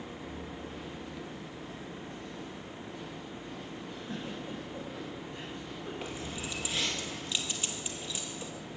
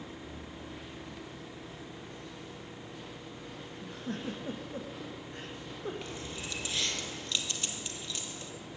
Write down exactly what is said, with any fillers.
(no speech)